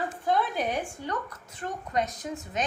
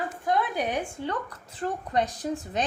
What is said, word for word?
The third is look through questions very